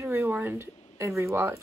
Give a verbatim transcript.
Rewind and rewatch.